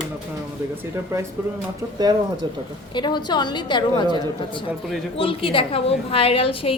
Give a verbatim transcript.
আপনারা আমাদের কাছে এটা প্রাইস পড়বে মাত্র তেরো হাজার টাকা। এটা হচ্ছে অনলি তেরো হাজার টাকা। তারপরে এই যে কলকি দেখাবো, ভাইরাল সেই